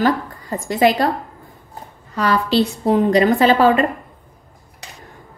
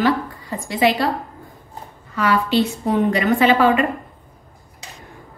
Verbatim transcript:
नमक हस्बे जायका, half tea spoon गरम मसाला powder